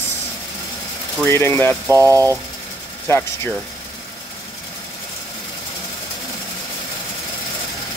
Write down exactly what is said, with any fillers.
creating that ball texture.